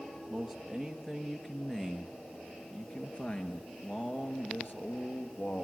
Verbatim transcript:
most anything you can name, you can find along this old wall.